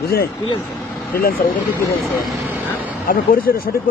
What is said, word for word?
বুঝলেন freelancer freelancer ওদেরকে কি বলছে আপনি পরিচয়টা সঠিক